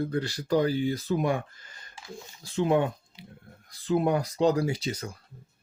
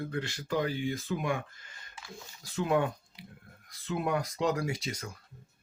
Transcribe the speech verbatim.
решета і сума, сума, сума складених чисел.